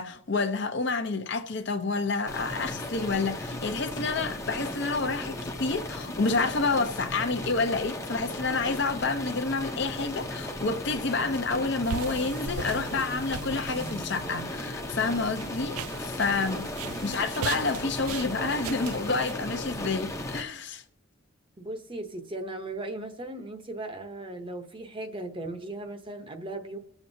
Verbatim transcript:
ولا هقوم اعمل الاكل، طب ولا اغسل، ولا يعني تحس ان انا بحس ان انا ورايا حاجات كتير ومش عارفه بقى اوفق اعمل ايه ولا ايه. فبحس ان انا عايزه اقعد بقى من غير ما اعمل اي حاجه، وابتدي بقى من اول لما هو ينزل اروح بقى عامله كل حاجه في الشقه، فاهمه قصدي؟ فمش عارفه بقى لو في شغل بقى الموضوع يبقى ماشي ازاي. بصي يا ستي، انا من رايي مثلا ان انت بقى لو في حاجه هتعمليها مثلا قبلها بيوم